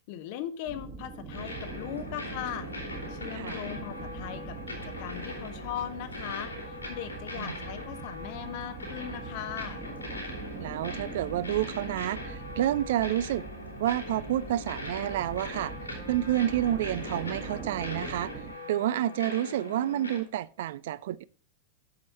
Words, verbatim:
หรือเล่นเกมภาษาไทยกับลูกอะค่ะเชื่อมโยงภาษาไทยกับกิจกรรมที่เขาชอบนะคะเด็กจะอยากใช้ภาษาแม่มากขึ้นนะคะแล้วถ้าเกิดว่าลูกเขานะเริ่มจะรู้สึกว่าพอพูดภาษาแม่แล้วอะค่ะเพื่อนๆที่โรงเรียนเขาไม่เข้าใจนะคะหรือว่าอาจจะรู้สึกว่ามันดูแตกต่างจากคนอื่น